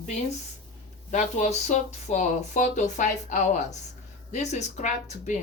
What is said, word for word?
beans that was soaked for four to five hours. This is cracked beans.